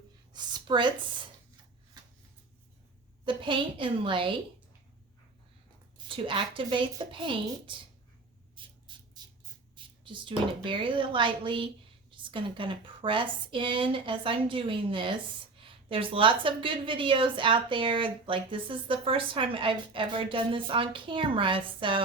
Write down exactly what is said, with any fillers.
spritz the paint inlay to activate the paint. Just doing it very lightly. Just gonna kind of press in as I'm doing this. There's lots of good videos out there. Like, this is the first time I've ever done this on camera, so